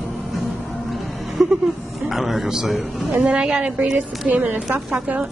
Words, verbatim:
I'm not gonna say it. And then I got a burrito supreme and a soft taco.